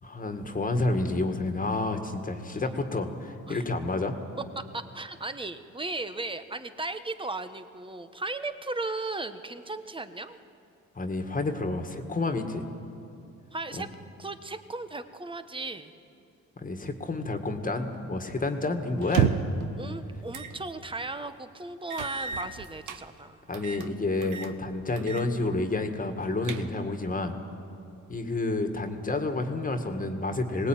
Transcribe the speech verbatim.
한 좋아하는 사람인지 이해 못하겠네. 아, 진짜 시작부터 이렇게 안 맞아? 아니, 왜, 왜? 아니, 딸기도 아니고, 파인애플은 괜찮지 않냐? 아니, 파인애플 뭐 새콤함이 있지? 파, 새, 뭐, 그, 새콤달콤하지. 아니, 새콤, 달콤, 짠? 뭐, 세단 짠? 이거 뭐야? 엄, 엄청 다양하고 풍부한 맛을 내주잖아. 아니, 이게 뭐 단짠 이런 식으로 얘기하니까 말로는 괜찮아 보이지만 이 그 단짠으로만 형용할 수 없는 맛의 밸런스